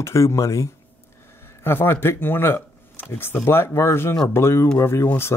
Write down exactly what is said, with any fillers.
tube money. If I pick one up, it's the black version or blue, whatever you want to say.